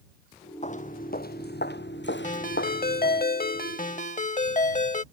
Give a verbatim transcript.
(no speech)